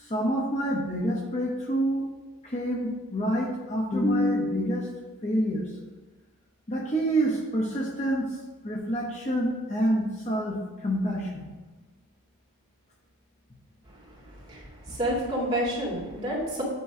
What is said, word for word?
Some of my biggest breakthrough came right after my biggest failures. The key is persistence, reflection, and self compassion. Self compassion, that's